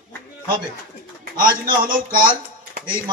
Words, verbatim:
হবে, আজ না হলেও কাল এই